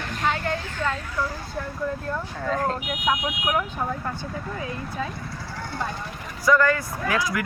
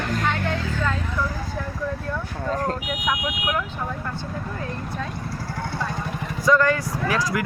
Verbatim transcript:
Hi guys, like comment share করে দিও, তো ওকে সাপোর্ট করো, সবাই পাশে থেকো, এই চাই। বাই। So guys, next